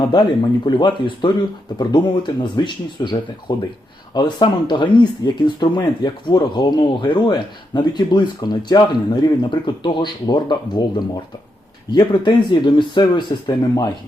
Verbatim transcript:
Надалі маніпулювати історію та придумувати незвичні сюжетні ходи. Але сам антагоніст, як інструмент, як ворог головного героя, навіть і близько не тягне на рівень, наприклад, того ж лорда Волдеморта. Є претензії до місцевої системи магії.